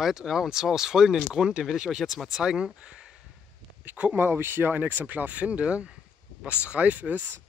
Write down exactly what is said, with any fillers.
Ja, und zwar aus folgendem Grund, den will ich euch jetzt mal zeigen. Ich gucke mal, ob ich hier ein Exemplar finde, was reif ist.